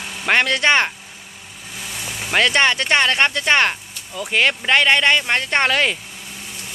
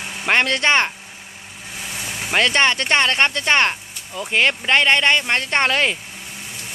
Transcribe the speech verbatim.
มามาจ้ามาจ้าจ้าจ้าเลยครับจ้าจ้าโอเคได้ได้ได้มาจ้าจ้าเลย